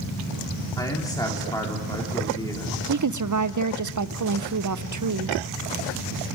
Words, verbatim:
I am satisfied with my idea. You can survive there just by pulling fruit off a tree.